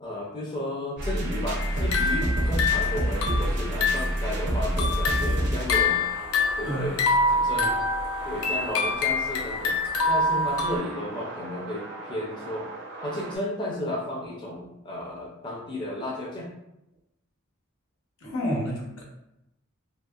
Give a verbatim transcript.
呃，比如说蒸鱼嘛，蒸鱼通常我们如果是拿上来的话，就加点酱油，对不对？蒸，对，加黄姜丝等等。但是它这里的话可能会偏说，它去蒸，但是它放一种呃当地的辣椒酱。哦，那种。